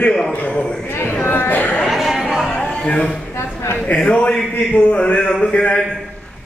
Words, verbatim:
Real alcoholic. You know? And all you people that I'm looking at,